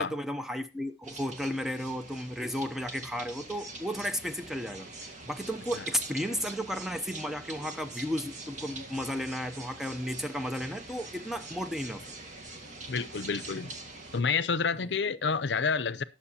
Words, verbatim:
तुम एकदम high hotel में रह रहे हो, तुम रिजोर्ट में जाके खा रहे हो, तो वो थोड़ा एक्सपेंसिव चल जाएगा। बाकी तुमको एक्सपीरियंस सब जो करना है, सिर्फ मजा के वहाँ का व्यूज तुमको मजा लेना है, तो वहाँ का नेचर का मजा लेना है, तो इतना मोर देन इनफ। बिल्कुल बिल्कुल। तो मैं ये सोच रहा था कि ज्यादा लग्जरी